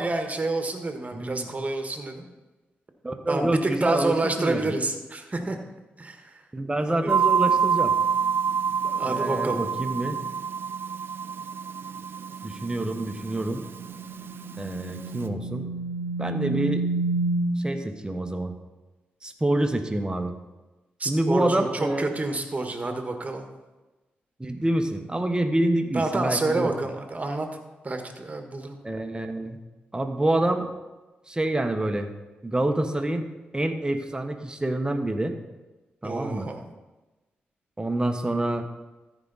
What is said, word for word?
Yani şey olsun dedim ben, biraz kolay olsun dedim. Yok, tamam, yok, bir tık daha zorlaştırabiliriz. Ben zaten zorlaştıracağım. Hadi bakalım. Bakayım mı? Düşünüyorum, düşünüyorum. Ee, kim olsun? Ben de bir şey seçeyim o zaman. Sporcu seçeyim abi. Şimdi sporcu, bu adam çok kötüyüm sporcu. Hadi bakalım. Ciddi misin? Ama gene bilindik bir isim. Tamam söyle bakalım. Hadi anlat. Belki de bulurum. Ee, abi bu adam şey yani böyle Galatasaray'ın en efsane kişilerinden biri. Tamam mı? Ondan sonra